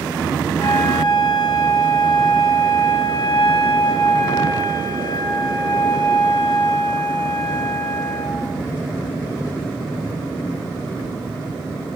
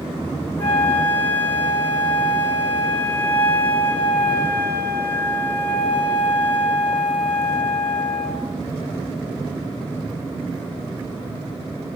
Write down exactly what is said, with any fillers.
(no speech)